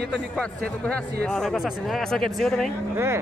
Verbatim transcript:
mil quatrocentos com racista. Ah, negócio assim, né? Essa aqui é de Zil também? É.